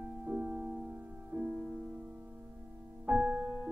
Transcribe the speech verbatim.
(no speech)